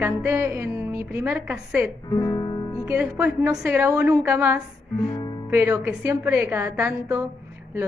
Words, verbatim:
canté en mi primer cassette y que después no se grabó nunca más, pero que siempre cada tanto lo